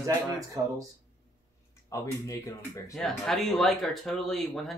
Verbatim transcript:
Zach needs cuddles. I'll be naked on a bear. Yeah. How do you like our totally one hundred